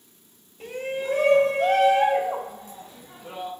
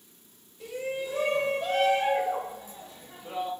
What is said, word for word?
(no speech)